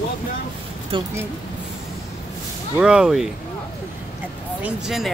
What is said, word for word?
What now? Where are we? At Saint Geneva.